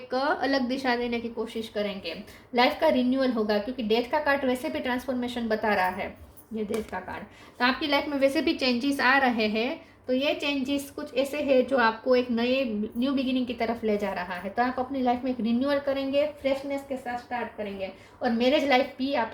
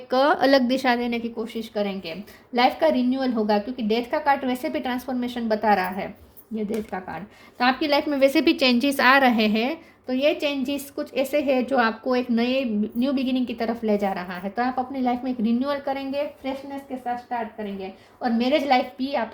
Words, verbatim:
एक अलग दिशा देने की कोशिश करेंगे। लाइफ का रिन्यूअल होगा, क्योंकि डेथ का कार्ड वैसे भी ट्रांसफॉर्मेशन बता रहा है, ये डेथ का कार्ड। तो आपकी लाइफ में वैसे भी चेंजेस आ रहे हैं, तो ये चेंजेस कुछ ऐसे हैं जो आपको एक नए न्यू बिगिनिंग की तरफ ले जा रहा है। तो आप अपनी लाइफ में एक रिन्यूअल करेंगे, फ्रेशनेस के साथ स्टार्ट करेंगे, और मैरिज लाइफ भी आप